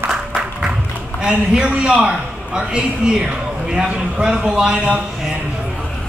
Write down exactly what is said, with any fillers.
And here we are, our eighth year. We have an incredible lineup, and